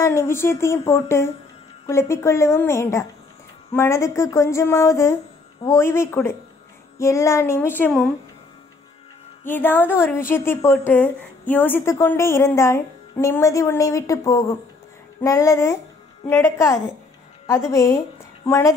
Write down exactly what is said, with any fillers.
விஷயத்தையும் போட்டு குழப்பிக்கொள்ளவும் வேண்டாம். மனதுக்கு கொஞ்சமாவது ஓய்வை கொடு. எல்லா நிமிஷமும் ஏதாவது ஒரு விஷயத்தை போட்டு யோசித்து கொண்டே இருந்தால் நிம்மதி உன்னை விட்டு போகும். நல்லது நடக்காது. அதுவே மனது